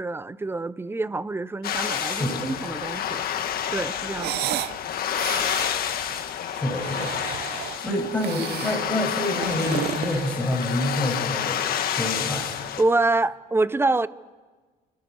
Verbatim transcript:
呃这个比喻也好，或者说你想表达一些深层的东西，对，是这样的。是的，是的。所以，那你那那所以你你也是喜欢民歌的，对吧？我我知道。